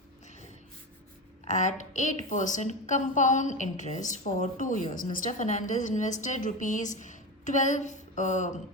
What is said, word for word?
at eight percent compound interest for two years. Mister Fernandez invested rupees twelve uh,